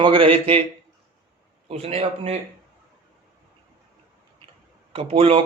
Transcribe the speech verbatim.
भाग रहे थे। उसने अपने कपोलों